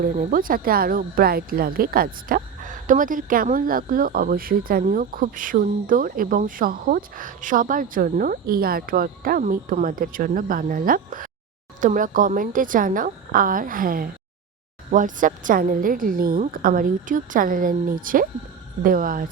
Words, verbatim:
করে নেব যাতে আরও ব্রাইট লাগে কাজটা। তোমাদের কেমন লাগলো অবশ্যই জানিও। খুব সুন্দর এবং সহজ সবার জন্য এই আর্টওয়ার্কটা আমি তোমাদের জন্য বানালাম, তোমরা কমেন্টে জানাও। আর হ্যাঁ, হোয়াটসঅ্যাপ চ্যানেলের লিঙ্ক আমার ইউটিউব চ্যানেলের নিচে দেওয়া আছে।